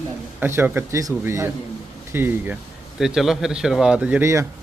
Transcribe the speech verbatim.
ਅੱਛਾ ਕੱਚੀ ਸੂਬੀ ਆ, ਠੀਕ ਹੈ। ਤੇ ਚਲੋ ਫਿਰ ਸ਼ੁਰੂਆਤ ਜਿਹੜੀ ਆ